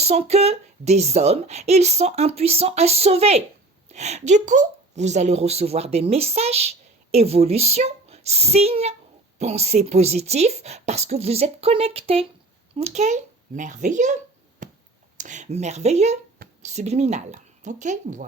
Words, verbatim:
sont que des hommes et ils sont impuissants à sauver. Du coup, vous allez recevoir des messages, évolution, signes, pensées positives parce que vous êtes connectés. Ok? Merveilleux. Merveilleux. Subliminal. Ok? Voilà.